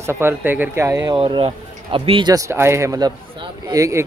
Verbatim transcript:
सफ़र तय करके आए हैं और अभी जस्ट आए हैं, मतलब एक एक